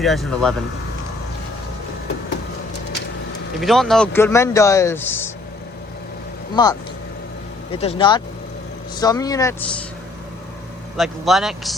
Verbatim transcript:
If you don't know, Goodman does month. It does not. Some units, like Lennox,